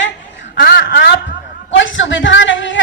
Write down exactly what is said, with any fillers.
आ, आप कोई सुविधा नहीं है।